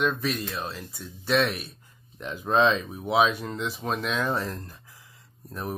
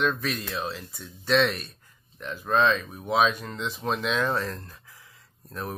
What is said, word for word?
Another video, and today, that's right, we watching this one now, and you know, we